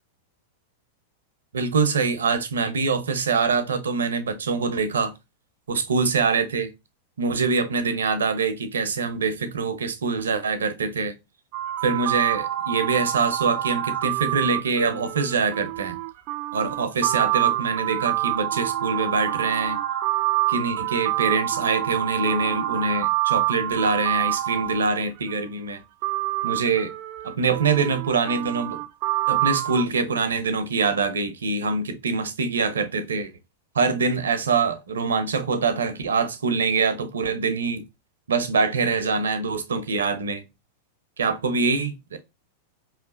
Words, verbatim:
बिल्कुल सही। आज मैं भी ऑफिस से आ रहा था तो मैंने बच्चों को देखा, वो स्कूल से आ रहे थे। मुझे भी अपने दिन याद आ गए कि कैसे हम बेफिक्र होके स्कूल जाया करते थे। फिर मुझे ये भी एहसास हुआ कि हम कितनी फिक्र लेके अब ऑफिस जाया करते हैं। और ऑफिस से आते वक्त मैंने देखा कि बच्चे स्कूल में बैठ रहे हैं, किन्हीं के पेरेंट्स आए थे उन्हें लेने, उन्हें चॉकलेट दिला रहे हैं, आइसक्रीम दिला रहे हैं इतनी गर्मी में। मुझे अपने अपने दिनों पुराने दिनों अपने स्कूल के पुराने दिनों की याद आ गई कि हम कितनी मस्ती किया करते थे। हर दिन ऐसा रोमांचक होता था कि आज स्कूल नहीं गया तो पूरे दिन ही बस बैठे रह जाना है दोस्तों की याद में। क्या आपको भी यही